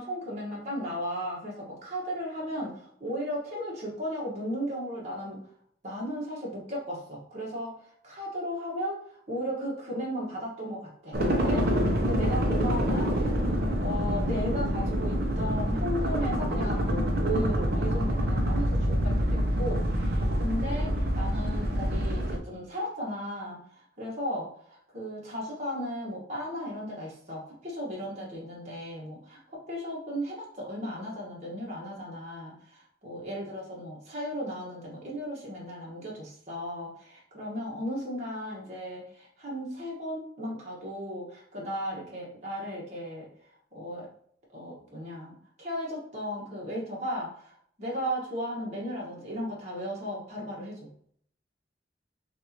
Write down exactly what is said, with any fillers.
총 금액만 딱 나와. 그래서 뭐 카드를 하면 오히려 팁을 줄 거냐고 묻는 경우를 나는 나는 사실 못 겪었어. 그래서 카드로 하면 오히려 그 금액만 받았던 것 같아. 근데 내가 그거는 어, 내가 가지고 있던 현금에서 그냥 뭐 오, 이 정도 그냥 하면서 줄 때도 있고. 근데 나는 거기 이제 좀 살았잖아. 그래서 그 자주 가는 뭐 바나 이런 데가 있어. 커피숍 이런 데도 있는데 뭐 커피숍은 해봤자 얼마 안 하잖아. 몇 유로 안 하잖아. 뭐 예를 들어서 뭐 사 유로 나왔는데 뭐 일 유로씩 맨날 남겨뒀어. 그러면 어느 순간 이제 한 세 번만 가도 그 나 이렇게 나를 이렇게 어, 어 뭐냐 케어해줬던 그 웨이터가 내가 좋아하는 메뉴라든지 이런 거 다 외워서 바로바로 해줘.